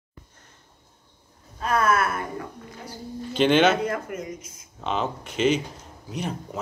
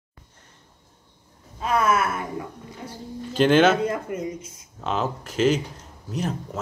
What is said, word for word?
Ah, no. ¿Quién era? María Félix. Ah, ok. Mira.